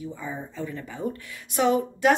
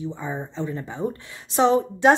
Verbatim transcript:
you are out and about. So does